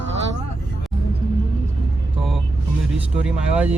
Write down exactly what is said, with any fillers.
તો અમે રીસ્ટોરીમાં આવ્યા છીએ.